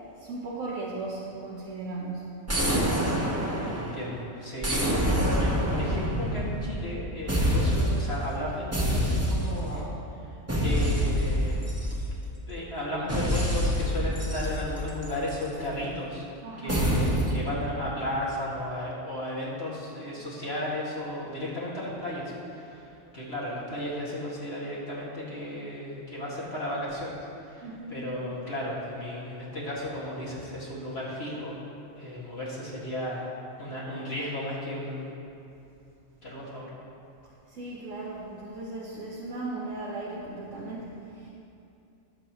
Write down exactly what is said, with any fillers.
Es un poco riesgoso, consideramos. Bien, seguimos. Por ejemplo, acá en Chile, eh, o sea, hablamos de, eh, eh, hablamos de pueblos que suelen estar en algunos lugares cerraditos, que, que van a plazas o a, o a eventos eh, sociales o directamente a las playas. Que claro, en las playas ya se considera directamente que, que va a ser para vacaciones. Pero claro, en, en este caso, como dices, es un lugar fijo. Eh, moverse sería una, un riesgo más que un, que algo a favor. Sí, claro. Entonces es, es una moneda al aire completamente.